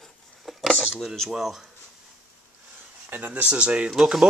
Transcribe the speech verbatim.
This is lit as well. And then this is a locomotive.